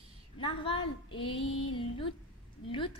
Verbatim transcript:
Narval et l'autre